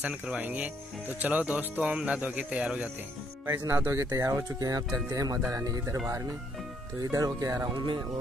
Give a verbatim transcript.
दर्शन करवाएंगे। तो चलो दोस्तों हम नहा धो के तैयार हो जाते हैं। वैसे नहा धो के तैयार हो चुके हैं, अब चलते हैं माता रानी के दरबार में। तो इधर होके आ रहा हूँ मैं।